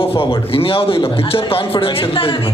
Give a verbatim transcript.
Forward. ಇನ್ಯಾವುದೂ ಇಲ್ಲ. Picture confidence ಇರಲಿಲ್ಲ.